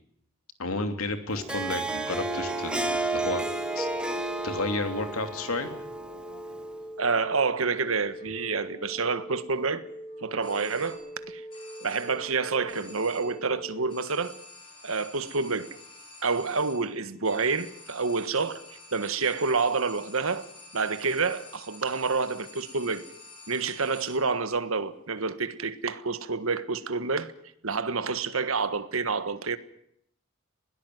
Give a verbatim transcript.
عموما غير البوش بول ليج مجربتش اللي هو تغير ورك اوت شويه؟ اه كده كده في يعني بشتغل بوش بول ليج فتره معينه بحب امشيها سايكل اللي هو اول ثلاث شهور مثلا بوش بول ليج او اول اسبوعين في اول شهر بمشيها كل عضله لوحدها بعد كده اخدها مره واحده في البوش بول ليج نمشي ثلاث شهور على النظام دوت نفضل تيك تيك تيك بوش بول ليج بوش بول ليج لحد ما اخش فجاه عضلتين عضلتين